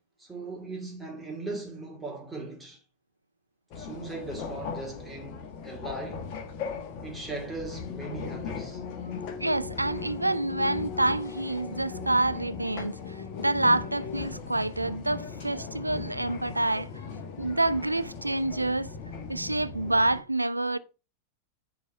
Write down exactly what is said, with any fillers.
So it's an endless loop of guilt. Suicide does not just end a life, it shatters many others. Yes, and even when time heals, the scar remains. The laughter feels quieter, the festival empathize, the grief changes shape but never